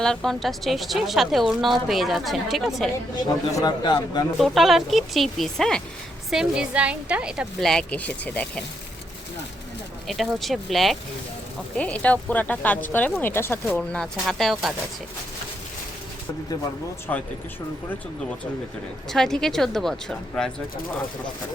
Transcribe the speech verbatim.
Colour কন্ট্রাস্টে এসছে, সাথে ওড়নাও পেয়ে যাচ্ছেন। ঠিক আছে, টোটাল আর কি থ্রি পিস। হ্যাঁ, সেম ডিজাইনটা, এটা ব্ল্যাক এসেছে, দেখেন এটা হচ্ছে ব্ল্যাক। ওকে, এটাও পুরাটা কাজ করে এবং এটার সাথে ওড়না আছে, হাতেও কাজ আছে। দিতে পারবো ছয় থেকে শুরু করে চৌদ্দ বছরের ভিতরে, ছয় থেকে চৌদ্দ বছর। প্রাইস রাখবো আঠারোশো টাকা।